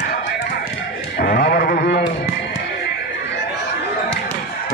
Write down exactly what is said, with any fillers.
Nomor punggung